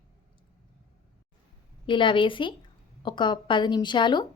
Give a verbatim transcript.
ఇలా వేసి ఒక పది నిమిషాలు